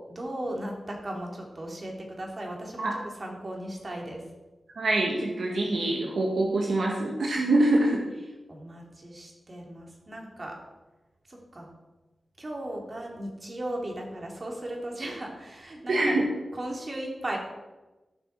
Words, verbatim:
どうなったかもちょっと教えてください。私もちょっと参考にしたいです。はい、ちょっとぜひ報告します。はい、お待ちしてます。なんか、そっか。今日が日曜日だから、そうするとじゃあ、なんか今週いっぱい